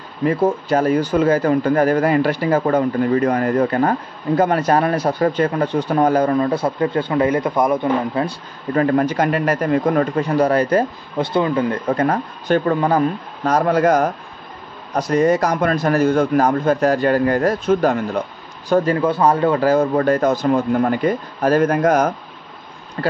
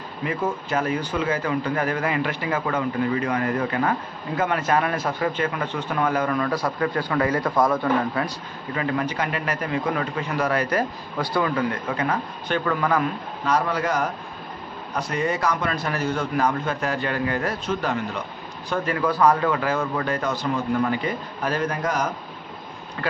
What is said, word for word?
మీకు చాలా యూస్ఫుల్గా అయితే ఉంటుంది, అదేవిధంగా ఇంట్రెస్టింగ్గా కూడా ఉంటుంది వీడియో అనేది, ఓకేనా. ఇంకా మన ఛానల్ని సబ్స్క్రైబ్ చేయకుండా చూస్తున్న వాళ్ళు ఎవరైనా ఉంటే సబ్స్క్రైబ్ చేసుకుని డైలీ అయితే ఫాలో అవుతుండండి ఫ్రెండ్స్. ఇటువంటి మంచి కంటెంట్ అయితే మీకు నోటిఫికేషన్ ద్వారా అయితే వస్తూ ఉంటుంది, ఓకేనా. సో ఇప్పుడు మనం నార్మల్గా అసలు ఏ కాంపోనెంట్స్ అనేది యూజ్ అవుతుంది యాంప్లిఫైయర్ తయారు చేయడానికి అయితే చూద్దాం ఇందులో. సో దీనికోసం ఆల్రెడీ ఒక డ్రైవర్ బోర్డు అయితే అవసరం అవుతుంది మనకి. అదేవిధంగా